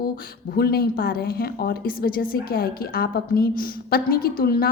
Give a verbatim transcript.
भूल नहीं पा रहे हैं और इस वजह से क्या है कि आप अपनी पत्नी की तुलना